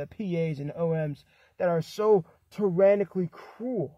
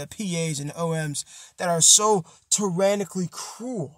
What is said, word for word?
P As and O Ms that are so tyrannically cruel.